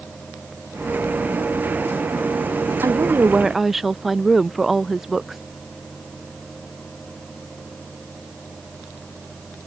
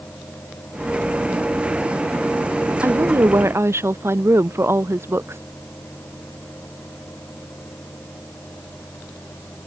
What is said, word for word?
I wonder where I shall find room for all his books.